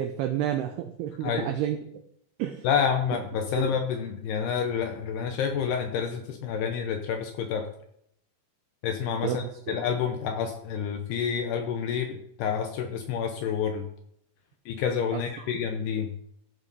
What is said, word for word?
الفنانة مع ايوه. جنك. لا يا عم، بس انا بقى بن- يعني انا اللي انا شايفه، لا انت لازم تسمع اغاني لترافيس سكوت اكتر. اسمع مثلا خلاص. الالبوم بتاع أص... ال- في البوم ليه بتاع أستر... اسمه استر وورلد، في كذا اغنيه أصل فيه جامدين.